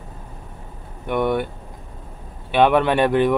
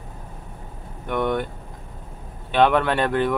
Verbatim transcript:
तो यहाँ पर मैंने अभी